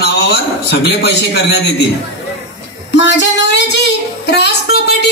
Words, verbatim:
नावावर सगळे पैसे करण्यात येतील. माझ्या नवऱ्याची ग्रास प्रॉपर्टी